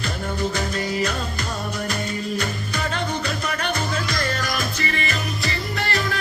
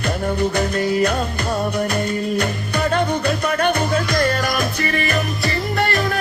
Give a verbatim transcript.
കനവുകൾ നെയ്യാം ഭാവനയിൽ പടവുകൾ പടവുകൾ തേടാം ചിരിയും